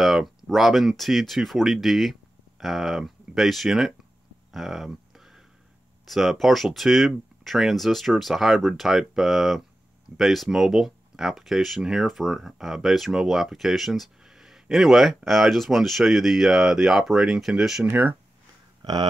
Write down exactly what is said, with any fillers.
Uh, Robin T two forty D uh, base unit. Um, it's a partial tube transistor. It's a hybrid type uh, base mobile application here for uh, base or mobile applications. Anyway, uh, I just wanted to show you the uh, the operating condition here. Uh,